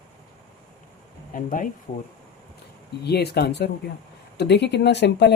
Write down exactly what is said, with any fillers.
N by four, ये इसका answer हो गया। तो देखिए कितना सिंपल है।